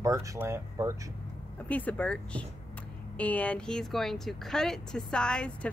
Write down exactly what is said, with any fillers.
birch lamp, birch. A piece of birch. And he's going to cut it to size to